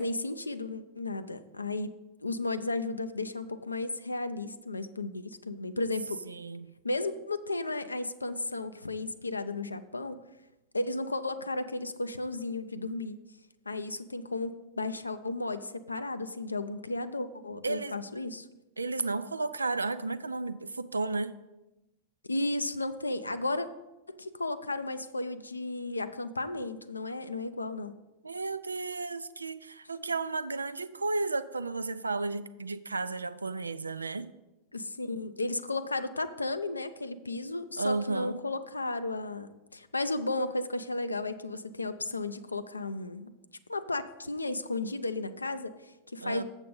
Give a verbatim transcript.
nem sentido nada. Aí os mods ajudam a deixar um pouco mais realista, mais bonito também. Por exemplo, Sim. mesmo não tendo a expansão que foi inspirada no Japão, eles não colocaram aqueles colchãozinhos de dormir. Aí isso tem como baixar algum mod separado, assim, de algum criador. Eu Eles, faço isso. eles não colocaram. Ai, como é que é o nome? Futon, né? Isso não tem. Agora o que colocaram mais foi o de acampamento. Não é, não é igual, não. Meu Deus, que, o que é uma grande coisa quando você fala de, de casa japonesa, né? Sim, eles colocaram o tatame, né? Aquele piso, só que não Aham. colocaram a. Mas o bom, a coisa que eu achei legal é que você tem a opção de colocar um, tipo uma plaquinha escondida ali na casa que faz Ah.